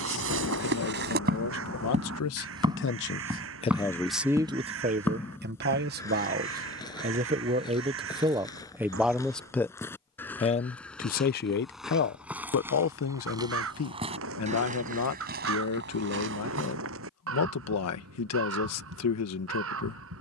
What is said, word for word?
It has the most monstrous intentions. It has received with favor impious vows, as if it were able to fill up a bottomless pit, and to satiate hell. Put all things under my feet, and I have not where to lay my head. Multiply, he tells us through his interpreter.